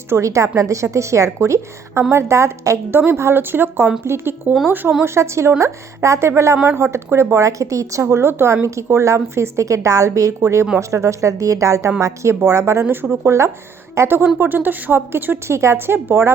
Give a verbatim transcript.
স্টোরিটা আপনাদের সাথে শেয়ার করি। আমার দাঁত একদমই ভালো ছিল, কমপ্লিটলি কোনো সমস্যা ছিল না। রাতের বেলা আমার হঠাৎ করে বড়া খেতে ইচ্ছা হলো, তো আমি কি করলাম, ফ্রিজ থেকে ডাল বের করে মশলা টশলা দিয়ে ডালটা মাখিয়ে বড়া বানানো শুরু করলাম। এতক্ষণ পর্যন্ত সব কিছু ঠিক আছে। বড়া